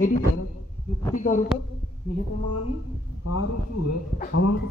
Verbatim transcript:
editor යුක්තිගරුක නිහතමානී කාර්යශූර අවංක